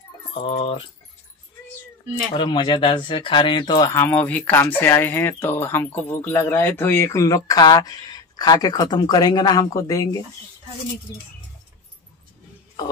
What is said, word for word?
और और मजेदार से खा रहे हैं। तो हम अभी काम से आए हैं तो हमको भूख लग रहा है, तो एक लोग खा खा के खत्म करेंगे ना, हमको देंगे।